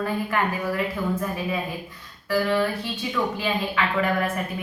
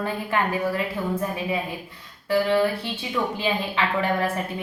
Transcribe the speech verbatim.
हे कांदे वगैरे ठेवून झालेले आहेत. तर ही जी टोपली आहे आठवड्याभरासाठी